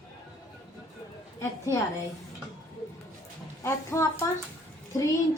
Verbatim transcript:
ਇੱਥੇ ਆ ਰਿਹਾ ਹੈ। ਇੱਥੋਂ ਆਪਾਂ तीन इंच